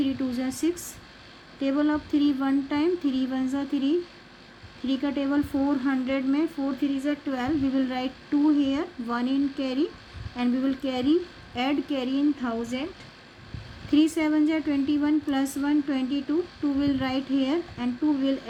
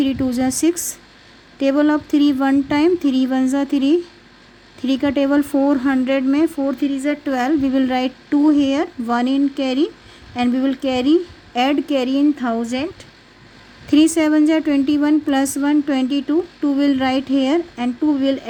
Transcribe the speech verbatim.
three to ज़ा six, table of three one time, three one ज़ा three, three का table four hundred में, four three ज़ा twelve, we will write to hair, one in carry and we will carry add carry in thousand, three seven ज़ा twenty one plus one twenty two, two will write hair and two will